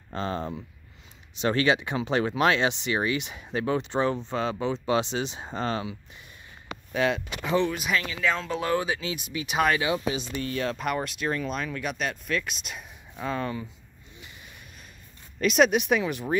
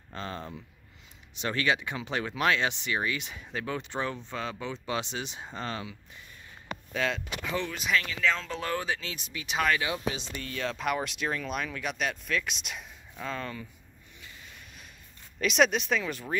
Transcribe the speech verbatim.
Um, so he got to come play with my S series. They both drove uh, both buses. Um, that hose hanging down below that needs to be tied up is the uh, power steering line. We got that fixed. Um, they said this thing was real